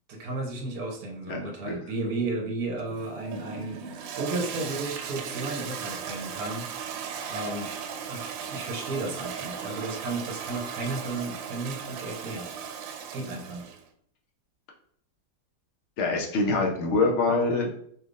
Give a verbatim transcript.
Das kann man sich nicht ausdenken, so ja. Urteil. Wie, wie, wie äh, ein, ein Obergericht so ein Urteil halten kann. Ähm, ich, ich verstehe das einfach nicht. Also das kann, das kann auch keiner vernünftig erklären. Das geht einfach nicht. Ja, es ging halt nur, weil